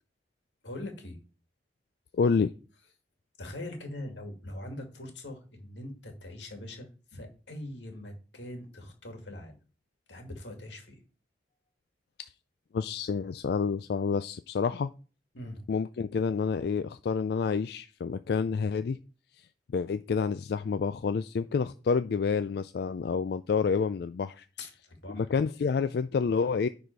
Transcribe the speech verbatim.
بقول لك ايه؟ قول لي. تخيل كده لو لو عندك فرصة ان انت تعيش يا باشا في اي مكان تختاره في العالم، تحب تف- تعيش فين؟ بص، يعني سؤال صعب بس بصراحة امم ممكن كده ان انا ايه اختار ان انا اعيش في مكان هادي، بعيد كده عن الزحمة بقى خالص. يمكن اختار الجبال مثلا او منطقة قريبة من البحر. في البحر. مكان فيه، عارف انت اللي هو ايه،